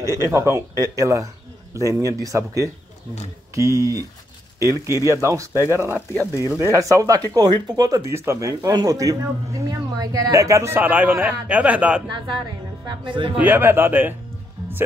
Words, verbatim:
E, e Falcão, ela, Leninha disse, sabe o quê? Hum. Que ele queria dar uns pega era na tia dele, né? Ele saiu daqui corrido por conta disso também, por um motivo. De minha mãe, que era, é, que era do Saraiva, né? É verdade. Nazarena. Foi a primeira namorada. E é verdade, é.